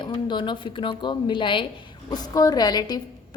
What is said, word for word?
उन दोनों फ़िक्रों को मिलाए, उसको रियलिटी